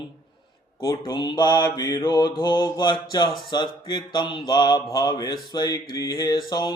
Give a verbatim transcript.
कुटुम्बा विरोधो वच सत्कृतं वा भवेस्वै गृहे सौम्य